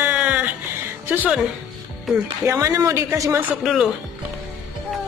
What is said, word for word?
Nah, susun. Hmm, yang mana mau dikasih masuk dulu?